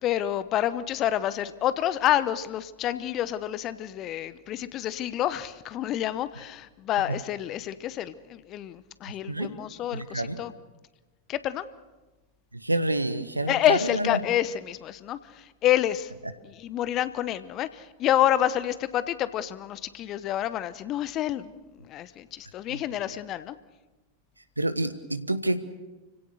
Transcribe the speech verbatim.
pero para muchos ahora va a ser otros, ah, los, los changuillos adolescentes de principios de siglo, como le llamo, va, es el, es el que es el, el, el, ay, el buen mozo, el cosito, ¿qué, perdón? Henry, Henry. E- Es el, ca- ese mismo es, ¿no? Él es, y morirán con él, ¿no ve? Y ahora va a salir este cuatito, pues son unos chiquillos de ahora, van a decir, no, es él. Ah, es bien chistoso, bien generacional, ¿no? Pero, ¿y, y tú qué?